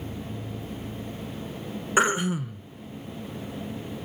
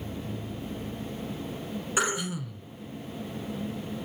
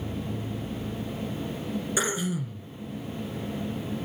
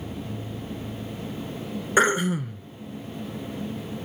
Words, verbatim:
(no speech)